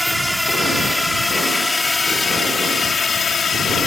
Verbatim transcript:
(no speech)